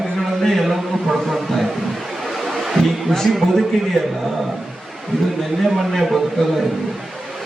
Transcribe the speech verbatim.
ಎಲ್ಲವನ್ನೂ ಪಡ್ಕೊಂತ ಇದ್ರು. ಈ ಕೃಷಿ ಬದುಕಿದೆಯಲ್ಲ, ಇದು ನಿನ್ನೆ ಮೊನ್ನೆ ಬದುಕಲ್ಲ. ಇದು